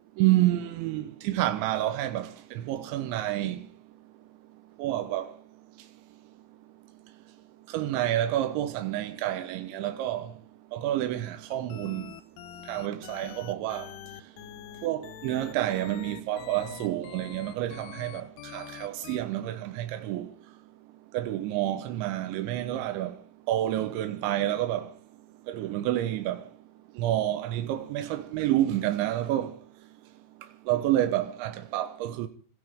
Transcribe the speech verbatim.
อืมที่ผ่านมาเราให้แบบเป็นพวกเครื่องในพวกแบบเครื่องในแล้วก็พวกสันในไก่อะไรอย่างเงี้ยแล้วก็เราก็เลยไปหาข้อมูลทางเว็บไซต์เขาบอกว่าพวกเนื้อไก่อะมันมีฟอสฟอรัสสูงอะไรเงี้ยมันก็เลยทำให้แบบขาดแคลเซียมแล้วก็เลยทำให้กระดูกกระดูกงอขึ้นมาหรือไม่งั้นก็อาจจะแบบโตเร็วเกินไปแล้วก็แบบกระดูกมันก็เลยแบบงออันนี้ก็ไม่เข้าไม่รู้เหมือนกันนะแล้วก็เราก็เลยแบบอาจจะปรับก็คือ